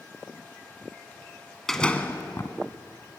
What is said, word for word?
(no speech)